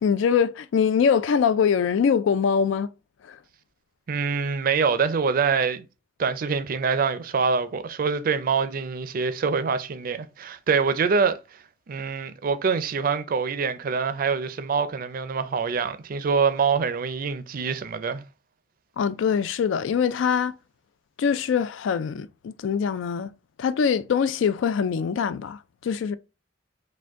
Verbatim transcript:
你这你你有看到过有人遛过猫吗？嗯，没有，但是我在短视频平台上有刷到过，说是对猫进行一些社会化训练。对，我觉得，嗯，我更喜欢狗一点，可能还有就是猫可能没有那么好养，听说猫很容易应激什么的。哦，对，是的，因为它就是很，怎么讲呢？它对东西会很敏感吧，就是。